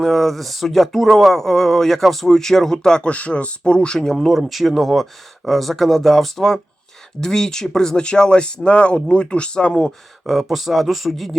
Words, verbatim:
суддя Турова, яка в свою чергу також з порушенням норм чинного законодавства двічі призначалась на одну й ту ж саму посаду судді